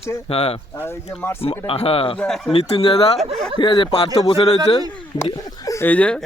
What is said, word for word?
হ্যাঁ মৃত্যুঞ্জয় দা ঠিক আছে, পার্থ বসে রয়েছে এই যে